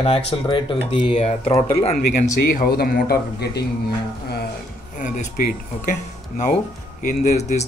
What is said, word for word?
can accelerate with the uh, throttle, and we can see how the motor getting uh, uh, the speed. Okay, now in this this